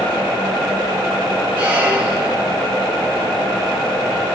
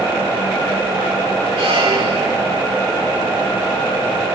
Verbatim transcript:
(no speech)